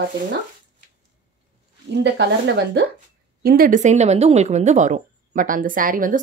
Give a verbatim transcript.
பார்த்தீங்கன்னா இந்த கலரில் வந்து இந்த டிசைனில் வந்து உங்களுக்கு வந்து வரும். பட் அந்த saree வந்து